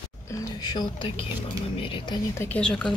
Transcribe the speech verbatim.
Еще вот такие мама меряет. Они такие же, как